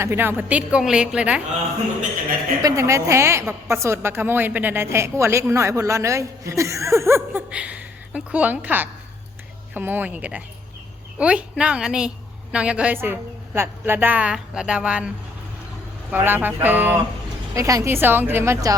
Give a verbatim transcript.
พี่น้องพอติดกงเล็กเลยนะมันเป็นจังได้แท้แบบประสดบักขโมยเป็นจังได้แท้กูว่าเล็กมันหน่อยผลร้อนเลยมันควงขักขโมยก็ได้อุ้ยน้องอันนี้น้องยังเคยซื้อละละดาละดาวันเบาลาพาเพลินเป็นครั้งที่สองที่ได้มาจอ